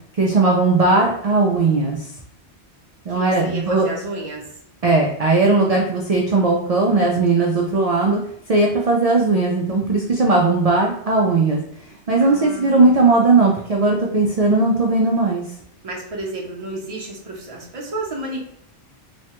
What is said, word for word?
que eles chamavam Bar a Unhas. Então, era, você ia fazer as unhas? É, aí era um lugar que você ia, tinha um balcão, né, as meninas do outro lado, você ia pra fazer as unhas, então por isso que chamavam Bar a Unhas. Mas eu não sei se virou muita moda não, porque agora eu tô pensando e não tô vendo mais. Mas, por exemplo, não existe as, prof... as pessoas, a mani...